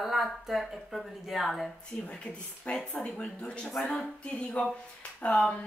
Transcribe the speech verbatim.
al latte è proprio l'ideale. Sì, perché ti spezza di quel dolce, poi non ti dico um,